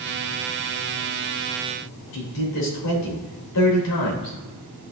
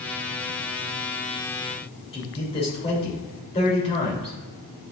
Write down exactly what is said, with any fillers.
She did this twenty, thirty times.